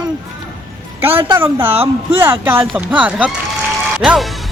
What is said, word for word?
การตั้งคำถามเพื่อการสัมภาษณ์ครับแล้ว